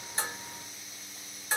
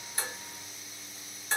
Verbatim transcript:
(no speech)